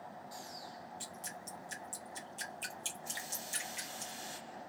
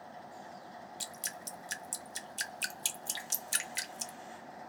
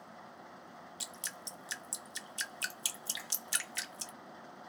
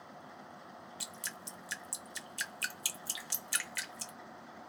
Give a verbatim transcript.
(no speech)